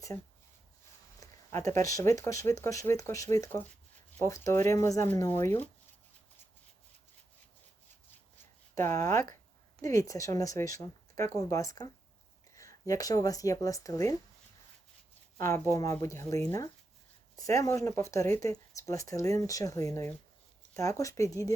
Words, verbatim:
А тепер швидко, швидко, швидко, швидко повторюємо за мною. Так, дивіться, що в нас вийшло. Така ковбаска. Якщо у вас є пластилин, або, мабуть, глина, це можна повторити з пластилином чи глиною. Також підійде